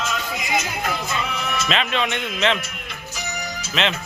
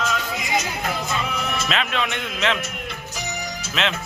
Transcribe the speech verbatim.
ma'am जो ma'am ma'am